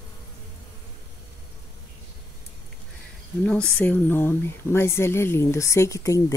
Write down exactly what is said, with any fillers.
Eu não sei o nome, mas ele é lindo. Eu sei que tem